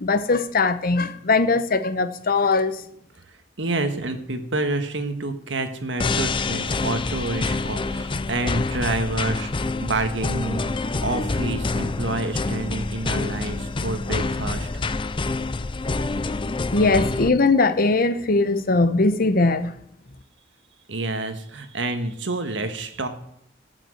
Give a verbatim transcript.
buses starting, vendors setting up stalls. Yes, and people rushing to catch metro trains, auto and drivers bargaining, office employees standing in a lines for breakfast. Yes, even the air feels uh, busy there. Yes, and so let's talk